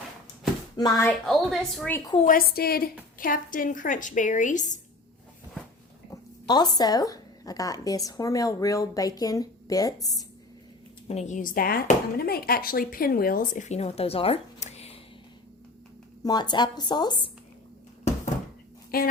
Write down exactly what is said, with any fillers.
My oldest requested Captain Crunch Berries. Also, I got this Hormel Real Bacon Bits. I'm going to use that. I'm going to make actually pinwheels, if you know what those are. Mott's applesauce.